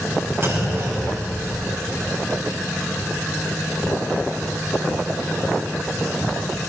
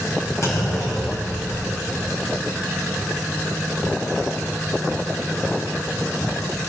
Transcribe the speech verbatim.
(no speech)